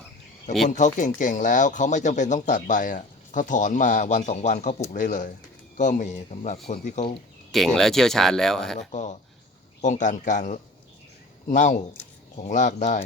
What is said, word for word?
แต่คนเขาเก่งๆแล้วเขาไม่จำเป็นต้องตัดใบอ่ะเขาถอนมาวันสองวันเขาปลูกได้เลยก็มีสำหรับคนที่เขาเก่งแล้วเชี่ยวชาญแล้วแล้วก็ป้องกันการเน่าของรากได้